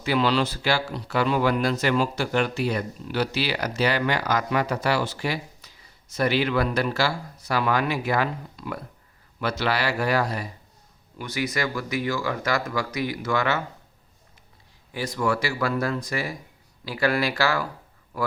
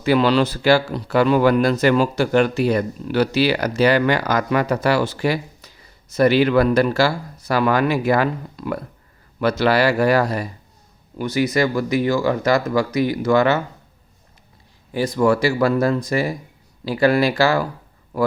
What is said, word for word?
भक्ति मनुष्य का कर्म बंधन से मुक्त करती है। द्वितीय अध्याय में आत्मा तथा उसके शरीर बंधन का सामान्य ज्ञान बतलाया गया है। उसी से बुद्धि योग अर्थात भक्ति द्वारा इस भौतिक बंधन से निकलने का